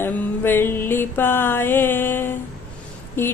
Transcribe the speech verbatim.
వెళ్ళిపాయే